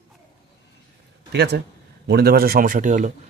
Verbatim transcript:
ঠিক আছে, গণিতের ভাষার সমস্যাটি হলো